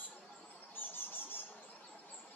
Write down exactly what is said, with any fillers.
(no speech)